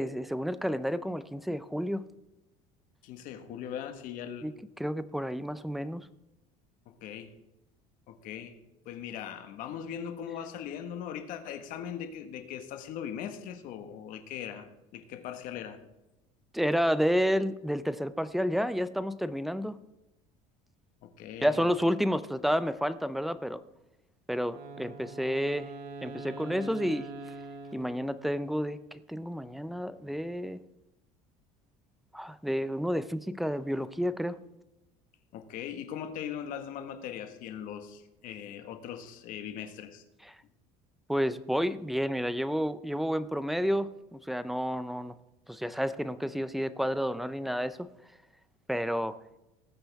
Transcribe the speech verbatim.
según el calendario como el quince de julio. quince de julio, ¿verdad? Sí, ya el... sí, creo que por ahí más o menos. Ok, ok. Pues mira, vamos viendo cómo va saliendo, ¿no? Ahorita, ¿examen de que, de que está haciendo bimestres o de qué era? ¿De qué parcial era? Era del, del tercer parcial, ya, ya estamos terminando. Okay. Ya son los últimos, pues todavía me faltan, ¿verdad? Pero, pero empecé, empecé con esos y, y mañana tengo de... ¿Qué tengo mañana? De... de uno de física, de biología, creo. Ok, ¿y cómo te ha ido en las demás materias y en los eh, otros eh, bimestres? Pues voy bien, mira, llevo, llevo buen promedio, o sea, no, no, no, pues ya sabes que nunca he sido así de cuadro de honor ni nada de eso, pero